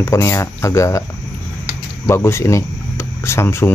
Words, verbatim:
handphonenya agak bagus ini, Samsung